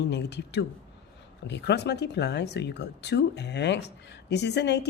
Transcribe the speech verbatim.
negative two. Okay, cross multiply, so you got two x. This is a negative